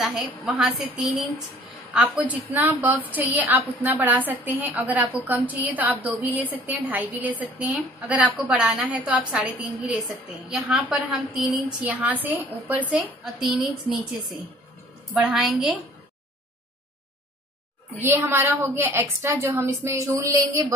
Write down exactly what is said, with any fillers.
है वहां से तीन इंच। आपको जितना बफ चाहिए आप उतना बढ़ा सकते हैं। अगर आपको कम चाहिए तो आप दो भी ले सकते हैं, ढाई भी ले सकते हैं। अगर आपको बढ़ाना है तो आप साढ़े तीन भी ले सकते हैं। यहाँ पर हम तीन इंच यहाँ से ऊपर से और तीन इंच नीचे से बढ़ाएंगे। ये हमारा हो गया एक्स्ट्रा जो हम इसमें चुन लेंगे।